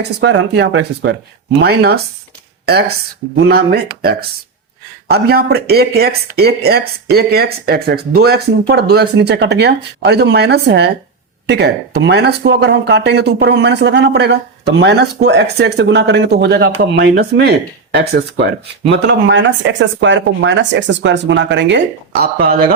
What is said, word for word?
X square है कि यहाँ पर एक्स स्क्वायर माइनस एक्स गुना में एक्स। अब यहाँ पर एक एक्स एक एक्स एक एक्स एक्स एक्स दो एक्स ऊपर दो एक्स नीचे कट गया, और जो माइनस है ठीक है, तो माइनस को अगर हम काटेंगे तो ऊपर में माइनस लगाना पड़ेगा, तो माइनस को एक्स से एक्स से गुना करेंगे तो हो जाएगा आपका माइनस में एक्स स्क्वायर। मतलब माइनस एक्स स्क्वायर को माइनस एक्स स्क्वायर से गुना करेंगे आपका आ जाएगा